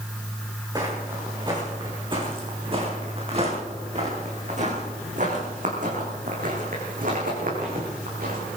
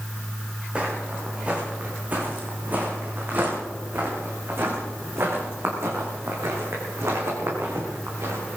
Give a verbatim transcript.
(no speech)